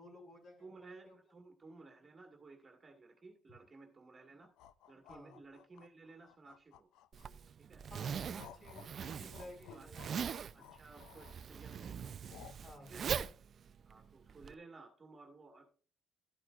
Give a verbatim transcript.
दो लोग हो जाएंगे। तुम रह तुम तुम रह लेना, देखो एक लड़का एक लड़की, लड़के में तुम रह लेना, लड़की में लड़की में ले लेना सोनाक्षी को, ठीक है? अच्छा आपको हाँ तो उसको ले लेना तुम और वो